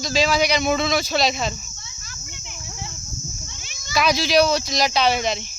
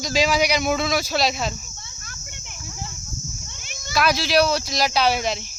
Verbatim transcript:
તો બે માંથી ક્યારે મોઢું નો છોલાય થારું કાજુ જેવો લટાવે તારી